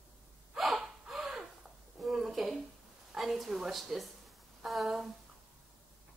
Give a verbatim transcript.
mm, okay, I need to rewatch this. Um,